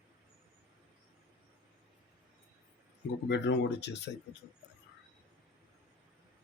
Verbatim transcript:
ఇంకొక బెడ్రూమ్ కూడా ఇచ్చేస్తే అయిపోతుంది.